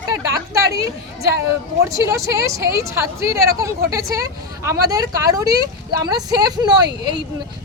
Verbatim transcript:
ডাক্তারি পড়ছিল সে সেই ছাত্রীর এরকম ঘটেছে। আমাদের কারোরই আমরা সেফ নই। এই